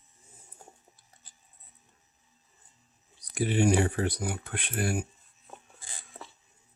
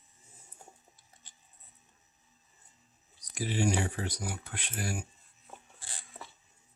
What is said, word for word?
Let's get it in here first, and then push it in.